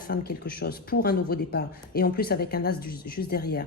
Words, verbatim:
fin de quelque chose, pour un nouveau départ. Et en plus, avec un as juste derrière.